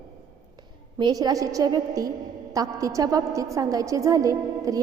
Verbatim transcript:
मेष राशीच्या व्यक्ती ताकदीच्या बाबतीत सांगायचे झाले तर